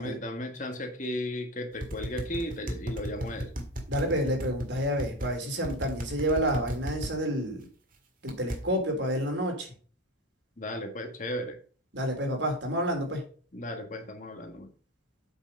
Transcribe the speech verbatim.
Dame, dame chance aquí que te cuelgue aquí y, te, y lo llamo a él. Dale, le preguntas a ver, para ver si se, también se lleva la vaina esa del, del telescopio para ver en la noche. Dale, pues, chévere. Dale, pues, papá, estamos hablando, pues. Dale, pues, estamos hablando.